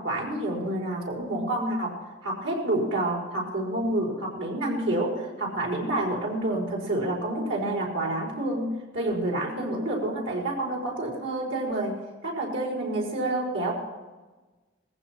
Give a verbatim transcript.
Quả như kiểu người nào cũng muốn con học, học hết đủ trò, học từ ngôn ngữ, học đến năng khiếu, học cả đến bài của trong trường. Thực sự là con nít thời nay là quá đáng thương. Tôi dùng từ đáng thương cũng được luôn đó, tại vì các con đâu có tuổi thơ chơi bời các trò chơi như mình ngày xưa đâu kéo.